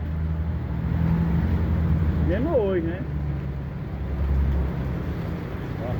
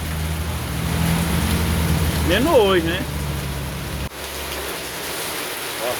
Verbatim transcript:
Menos hoje, né? Ó.